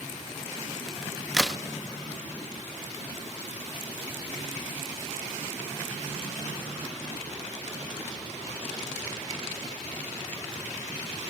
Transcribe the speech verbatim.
(no speech)